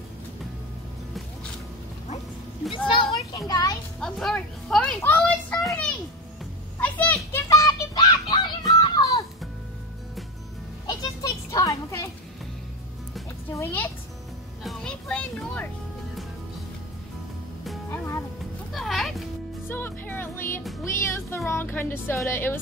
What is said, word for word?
What? It's uh, not working, guys. I'm sorry. Hurry. Oh, it's starting. I said, get back, get back. No, you're not off. It just takes time, okay? It's doing it. No. Keep playing yours. I don't have it. What the heck? So apparently we used the wrong kind of soda. It was